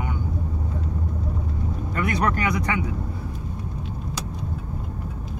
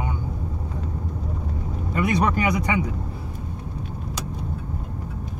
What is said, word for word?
Everything's working as intended.